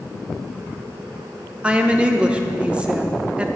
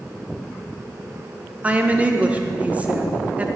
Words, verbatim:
"I am an Englishman," he said, "and